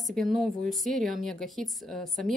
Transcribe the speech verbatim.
себе новую серию Омега Хитс с омегой.